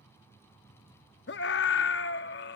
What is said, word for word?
(no speech)